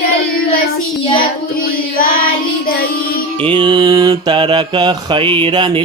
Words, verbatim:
الوصية للوالدين إن ترك خيرا